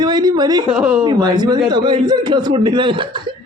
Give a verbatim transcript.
ini mana? Ini masih masih tahu kan? Ini kan kelas kode nih.